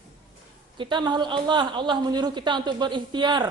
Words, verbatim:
Kita makhluk Allah, Allah menyuruh kita untuk berikhtiar.